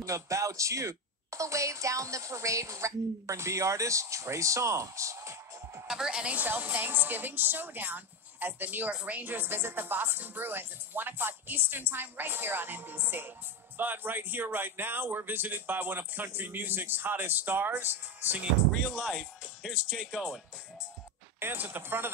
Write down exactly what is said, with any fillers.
About You. The wave down the parade. R and B artist Trey Songz. Cover N H L Thanksgiving Showdown as the New York Rangers visit the Boston Bruins. It's one o'clock Eastern time right here on N B C. But right here, right now, we're visited by one of country music's hottest stars, singing real life. Here's Jake Owen. Hands at the front of the